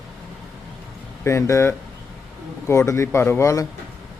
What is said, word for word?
ਪਿੰਡ ਕੋਟਲੀ ਭਰੋਵਾਲ